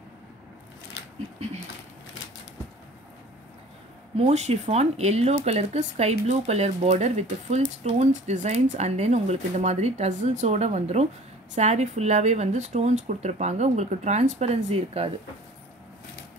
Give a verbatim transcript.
More chiffon, yellow color ku sky blue color border with the full stones designs and then உங்களுக்கு இந்த மாதிரி tassels ஓட வந்துரும். Saree full-ஆவே வந்து stones கொடுத்திருப்பாங்க. உங்களுக்கு transparency இருக்காது.